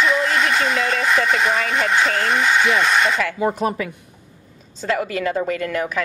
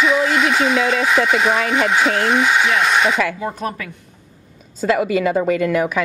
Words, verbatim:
Julie, did you notice that the grind had changed? Yes. Okay. More clumping. So that would be another way to know kind